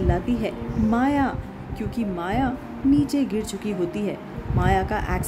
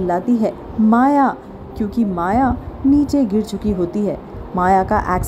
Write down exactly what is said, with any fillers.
लाती है माया, क्योंकि माया नीचे गिर चुकी होती है। माया का